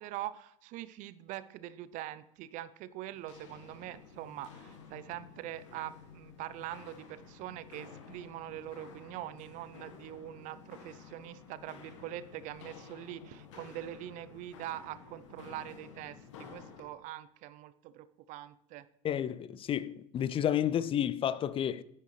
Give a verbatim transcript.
però sui feedback degli utenti, che anche quello secondo me, insomma, stai sempre a, parlando di persone che esprimono le loro opinioni, non di un professionista tra virgolette che ha messo lì con delle linee guida a controllare dei testi. Questo anche è molto preoccupante. Eh, sì, decisamente sì, il fatto che